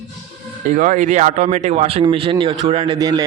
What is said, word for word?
ఇగో ఇది automatic washing machine. ఇగో చూడండి దీనిలో